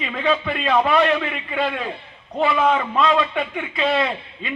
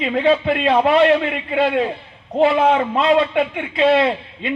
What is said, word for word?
மிகப்பெரிய அபாயம் இருக்கிறது. கோலார் மாவட்டத்திற்கு